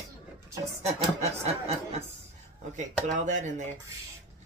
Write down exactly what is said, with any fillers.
Just start this. Okay, put all that in there.